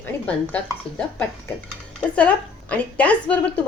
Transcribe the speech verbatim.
आणि बनतात सुद्धा पटकन. तर चला, आणि त्याचबरोबर तुम्हाला